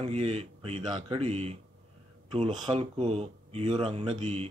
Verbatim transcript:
ये पैदा कड़ी टोल खल्को यो रंग नदी